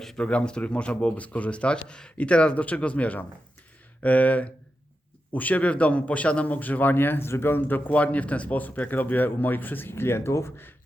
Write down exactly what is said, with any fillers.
jakieś programy, z których można byłoby skorzystać. I teraz do czego zmierzam? U siebie w domu posiadam ogrzewanie zrobione dokładnie w ten sposób, jak robię u moich wszystkich klientów.